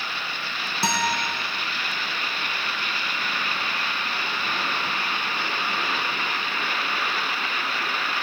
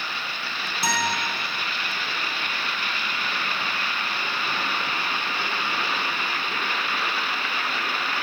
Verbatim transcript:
(no speech)